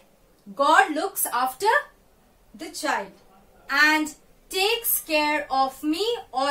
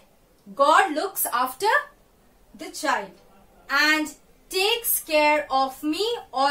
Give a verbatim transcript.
God looks after the child and takes care of me or